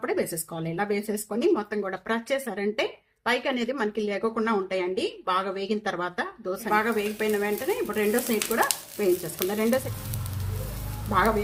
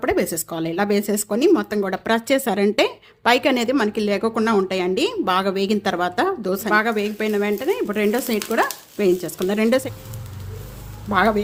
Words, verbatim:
అప్పుడే వేసేసుకోవాలి. ఇలా వేసేసుకొని మొత్తం కూడా ప్రెస్ చేశారంటే పైకి అనేది మనకి లేకుండా ఉంటాయండి. బాగా వేగిన తర్వాత దోశ బాగా వేగిపోయిన వెంటనే ఇప్పుడు రెండో సైడ్ కూడా వేయించేసుకుందాం. రెండో సైడ్ బాగా